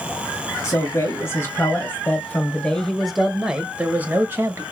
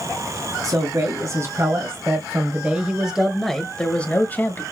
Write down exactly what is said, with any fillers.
So great was his prowess that from the day he was dubbed knight, there was no champion